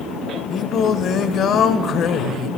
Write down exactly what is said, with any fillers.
People think I'm crazy.